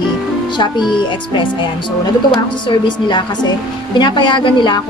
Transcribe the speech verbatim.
Shopee Express. Ayan. So, natutuwa ako sa service nila kasi pinapayagan nila ako